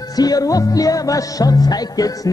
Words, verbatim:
Zieh Ruf, lieber Schatz, heut geht's nicht.